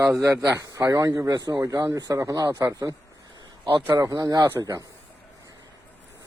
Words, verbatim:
Arazilerde hayvan gübresini ocağın üst tarafına atarsın. Alt tarafına ne atacaksın?